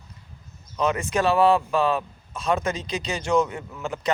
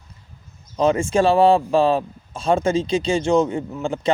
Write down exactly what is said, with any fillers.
और इसके अलावा हर तरीके के जो मतलब